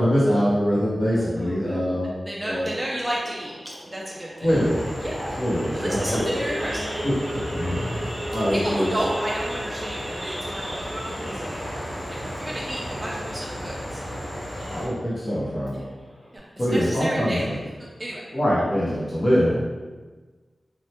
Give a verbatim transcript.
On this algorithm, basically, um, They know they know you like to eat. That's a good thing. clearly, Yeah. clearly, This is something very personal. uh, People who don't, I don't understand. It's not easy. If you're gonna eat, you might as well sit foods. I would think so, so Yeah. It's so yeah, necessary sometimes daily. Anyway. right, yeah, to live.